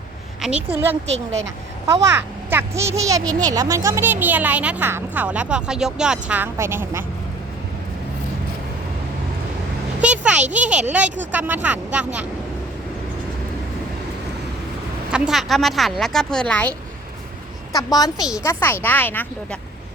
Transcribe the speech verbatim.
อันนี้คือเรื่องจริงเลยนะเพราะว่าจากที่ที่ยายพินเห็นแล้วมันก็ไม่ได้มีอะไรนะถามเขาแล้วพอเขายกยอดช้างไปเนี่ยเห็นไหมที่ใส่ที่เห็นเลยคือกรรมฐานจ้ะเนี่ยกรรมฐานกรรมฐานแล้วก็เพอร์ไลท์กับบอลสีก็ใส่ได้นะดูเด็ก